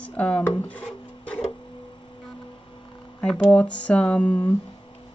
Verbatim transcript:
um, I bought some